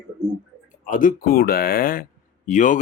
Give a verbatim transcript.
அது கூட யோக